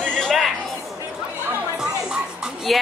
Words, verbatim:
Relax.